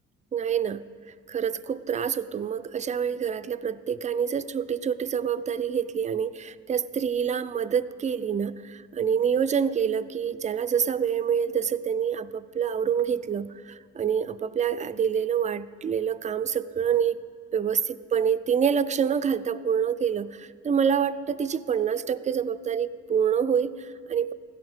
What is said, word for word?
नाही ना. खरंच खूप त्रास होतो. मग अशा वेळी घरातल्या प्रत्येकाने जर छोटी-छोटी जबाबदारी घेतली आणि त्या स्त्रीला मदत केली ना आणि नियोजन केलं, की ज्याला जसा वेळ मिळेल तसं त्यांनी आपापलं आवरून घेतलं आणि आपापल्या अ, दिलेलं वाटलेलं काम सगळं नीट व्यवस्थितपणे तिने लक्ष न घालता पूर्ण केलं, तर मला वाटतं तिची पन्नास टक्के जबाबदारी पूर्ण होईल आणि